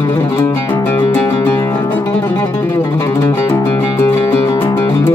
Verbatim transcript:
(no speech)